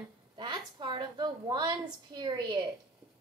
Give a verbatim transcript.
That's part of the ones period.